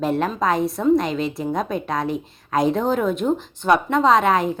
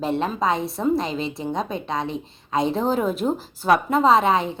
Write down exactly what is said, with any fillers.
బెల్లం పాయసం నైవేద్యంగా పెట్టాలి. ఐదవ రోజు స్వప్నవారాహి